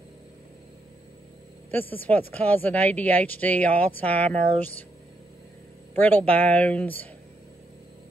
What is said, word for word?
This is what's causing A D H D, Alzheimer's, brittle bones.